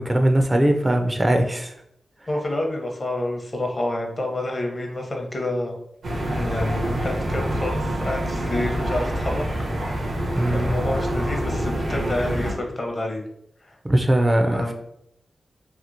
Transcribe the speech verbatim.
كلام الناس عليه فمش عايز. هو في الأول بيبقى صعب أوي الصراحة، يعني بتقعد مدى يومين مثلا كده، يعني حد كده خالص قاعد في السرير مش عارف تتحرك. مم. الموضوع مش لذيذ، بس بتبدأ يعني جسمك بتتعود عليه. مش ف